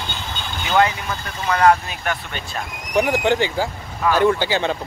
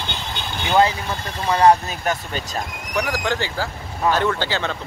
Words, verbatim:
दिवाळी निमित्त तुम्हाला अजून एकदा शुभेच्छा. परत परत एकदा अरे उलटा कॅमेरा